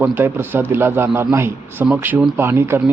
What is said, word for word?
कोणताही प्रतिसाद दिला जाणार नाही. समक्ष येऊन पाहणी करणे